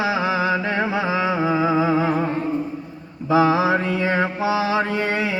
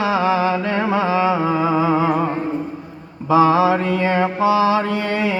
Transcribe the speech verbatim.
বাড়িয়ে পাড়িয়ে